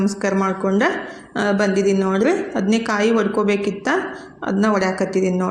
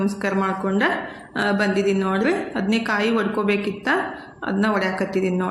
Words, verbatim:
ನಮಸ್ಕಾರ ಮಾಡ್ಕೊಂಡ ಬಂದಿದ್ದೀನಿ ನೋಡ್ರಿ. ಅದನ್ನೇ ಕಾಯಿ ಹೊಡ್ಕೋಬೇಕಿತ್ತ, ಅದನ್ನ ಹೊಡ್ಯಾಕತ್ತಿದ್ದೀನಿ ನೋಡಿ.